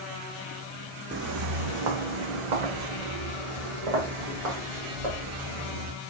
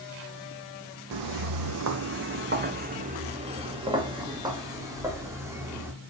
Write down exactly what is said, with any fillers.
(no speech)